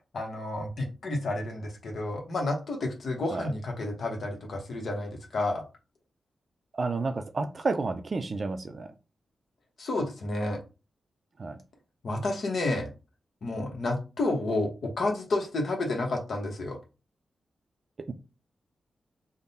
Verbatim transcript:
あの、びっくりされるんですけど、ま、納豆って普通ご飯はい。にかけて食べたりとかするじゃないですか。あの、なんか、すあったかいご飯って菌死んじゃいますよね。そうですね。はい。私ね、もう納豆をおかずとして食べてなかったんですよ。え、ん。